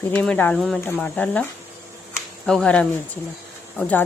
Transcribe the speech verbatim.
फिर में डालूँ मैं टमाटर ला और हरा मिर्ची ला और